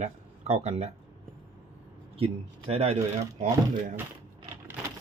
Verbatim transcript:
แล้วเข้ากันแล้วกินใช้ได้เลยนะครับหอมเลยครับ